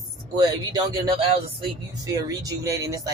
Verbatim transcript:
well, if you don't get enough hours of sleep, you feel rejuvenated, and it's like